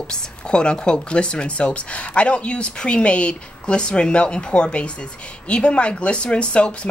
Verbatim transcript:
quote unquote glycerin soaps. I don't use pre-made glycerin melt and pour bases. Even my glycerin soaps,